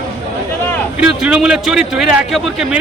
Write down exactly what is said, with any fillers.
তৃণমূলের চরিত্র, এরা একে অপরকে